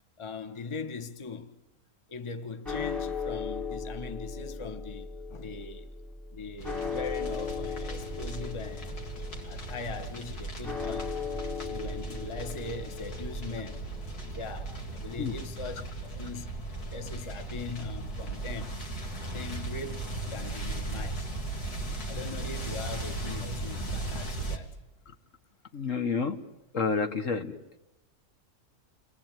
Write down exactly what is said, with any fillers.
um, the ladies too, if they could change from this, I mean, disease from the the the wearing of uh, explosive uh, attires which they put on to, and to let's say seduce men. Yeah, I believe if such persons cases are being um, condemned, I think rape can be minimized. I don't know if you have a thing or two you can add to that. No, you know, uh, like you said,